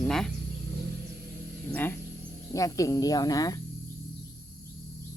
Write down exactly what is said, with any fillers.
เห็นไหมเห็นไหมเนี่ยกิ่งเดียวนะ